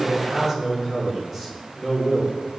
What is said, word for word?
It has no intelligence, no will.